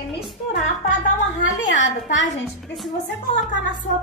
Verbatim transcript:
Misturar para dar uma raleada, tá, gente? Porque se você colocar na sua